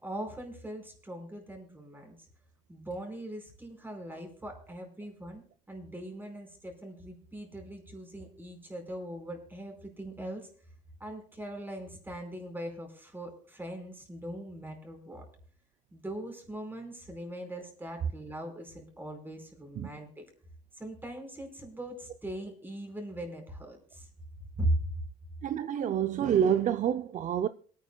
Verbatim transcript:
often felt stronger than romance. Bonnie risking her life for everyone, and Damon and Stefan repeatedly choosing each other over everything else, and Caroline standing by her fo- friends no matter what. Those moments remind us that love isn't always romantic. Sometimes it's about staying even when it hurts. And I also loved how powerful